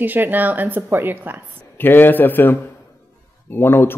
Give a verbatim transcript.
T-shirt now and support your class. K S F M one oh two.